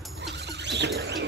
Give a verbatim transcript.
(no speech)